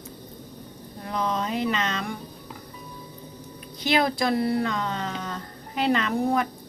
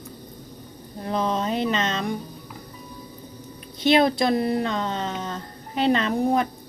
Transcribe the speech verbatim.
รอให้น้ำเคี่ยวจนให้น้ำงวด